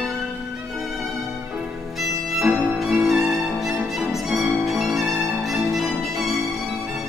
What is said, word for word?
(no speech)